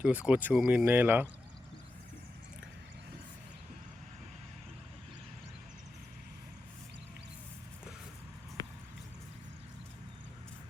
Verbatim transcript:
చూసుకోవచ్చు మీరు నేల.